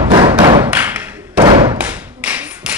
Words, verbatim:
(no speech)